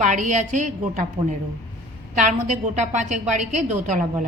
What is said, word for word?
বাড়ি আছে গোটা পনেরো, তার মধ্যে গোটা পাঁচেক বাড়িকে দোতলা বলা